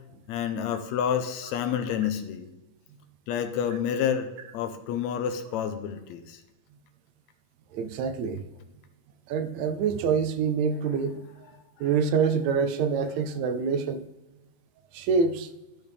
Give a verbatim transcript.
and our flaws simultaneously, like a mirror of tomorrow's possibilities. Exactly. And every choice we make today, research, direction, ethics, regulation, shapes